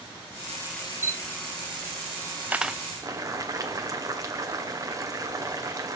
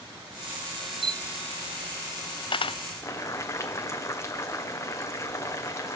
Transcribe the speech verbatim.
(no speech)